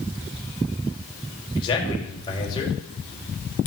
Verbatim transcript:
Exactly, I answered.